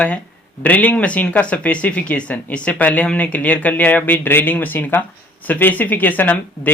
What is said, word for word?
है drilling machine का specification. इससे पहले हमने क्लियर कर लिया है, अभी ड्रिलिंग मशीन का स्पेसिफिकेशन हम देख